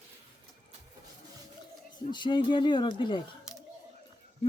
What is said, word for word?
Şey geliyor o Dilek.